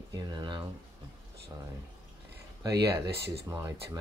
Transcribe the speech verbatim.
in and out. So, but yeah, this is my tomato.